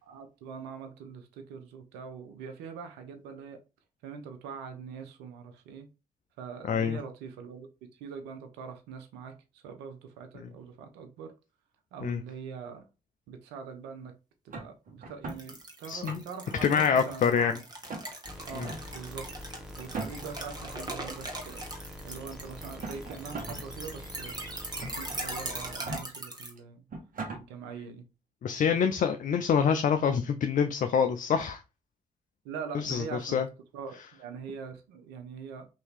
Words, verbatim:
قعدت بقى انا عملت الستيكرز وبتاع، وبيبقى فيها بقى حاجات بقى اللي هي فاهم انت بتوعي الناس وما اعرفش ايه. فالدنيا ايوه. لطيفة، اللي هو بتفيدك بقى انت بتعرف ناس معاك سواء بقى في دفعتك او دفعات اكبر، او اللي امم هي بتساعدك بقى انك تبقى بت... يعني تعرف تعرف معلومات اجتماعي مثلا اكتر يعني. عن. اه مم. بالظبط. فبتخليك بقى تعرف حاجات عن الناس وكده، اللي هو انت مثلا زي كأنها محاضرة كده بس ممكن تطورها على الناس اللي في ال- في الجمعية دي. بس هي النمسا النمسا ملهاش علاقة بالنمسا خالص، صح؟ لا لا، ده نمسا هي ذات عشان نفسها. تتطور يعني، هي يعني هي